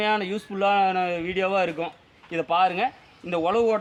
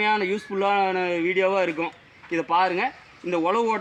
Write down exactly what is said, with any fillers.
யூஸ்ஃபுல்லான வீடியோவாக இருக்கும். இதை பாருங்கள். இந்த உழவு